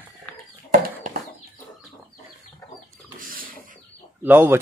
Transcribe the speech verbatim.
ਲਓ